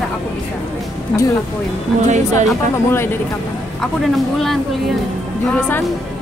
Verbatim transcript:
Aku bisa. Aku lakuin. Mulai dari apa? Mulai dari kapan? Aku udah enam bulan kuliah. Jurusan?